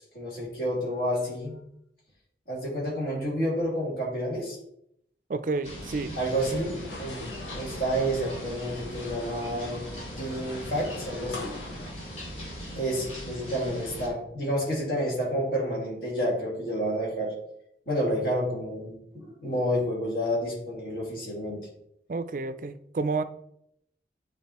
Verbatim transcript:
es que no sé qué otro va así. Haz de cuenta como un Yu-Gi-Oh, pero como campeones. Ok, sí. Algo así. Está ese actualmente que se llama Yu Fights, algo así. Ese, ese también está. Digamos que ese también está como permanente ya, creo que ya lo van a dejar. Bueno, lo dejaron como un modo de juego ya disponible oficialmente. Ok, ok. ¿Cómo va?